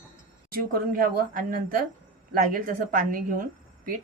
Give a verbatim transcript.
जीव करून घ्यावं आणि नंतर लागेल तसं पाणी घेऊन पीठ